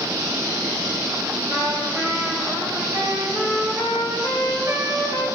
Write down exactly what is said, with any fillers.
(no speech)